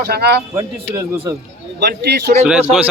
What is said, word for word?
सांगा बंटी सुरेश गोसावी बंटी सुरेश गोसावी